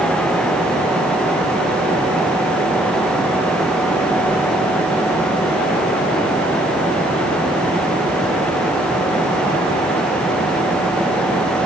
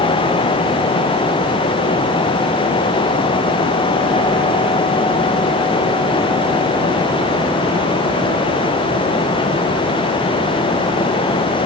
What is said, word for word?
(no speech)